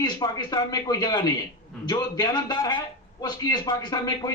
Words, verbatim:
इस पाकिस्तान में कोई जगह नहीं है। जो दयानतदार है उसकी इस पाकिस्तान में कोई